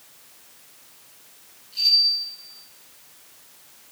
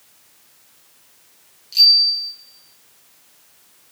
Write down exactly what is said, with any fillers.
(no speech)